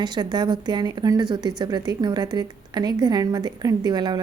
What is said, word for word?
श्रद्धा, भक्ती आणि अखंड ज्योतीचं प्रतीक. नवरात्रीत अनेक घरांमध्ये अखंड दिवा लावला